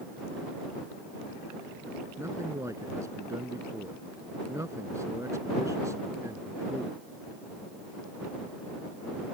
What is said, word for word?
Nothing like it has been done before. Nothing so expeditious and complete.